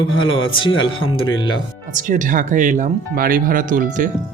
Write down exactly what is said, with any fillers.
ভালো আছি আলহামদুলিল্লাহ। আজকে ঢাকায় এলাম বাড়ি ভাড়া তুলতে।